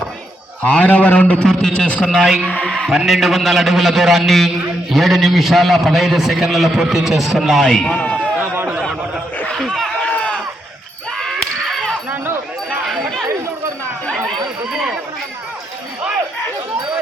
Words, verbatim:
ఆరవ రౌండ్ పూర్తి చేసుకున్నాయి. పన్నెండు వందల అడుగుల దూరాన్ని ఏడు నిమిషాల పదహైదు సెకండ్లలో పూర్తి చేసుకున్నాయి.